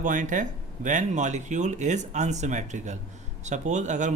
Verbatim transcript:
Point है when molecule is unsymmetrical. Suppose अगर